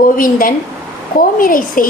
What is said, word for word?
கோவிந்தன் கோமிரை செய்